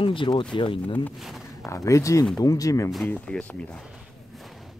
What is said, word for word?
평지로 되어 있는 외진 농지 매물이 되겠습니다.